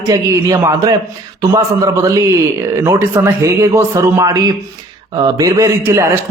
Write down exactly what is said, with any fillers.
ರೀತಿಯಾಗಿ ನಿಯಮ ಅಂದ್ರೆ ತುಂಬಾ ಸಂದರ್ಭದಲ್ಲಿ ನೋಟಿಸ್ ಅನ್ನ ಹೇಗೆಗೋ ಸರ್ವ್ ಮಾಡಿ ಬೇರೆ ಬೇರೆ ರೀತಿಯಲ್ಲಿ ಅರೆಸ್ಟ್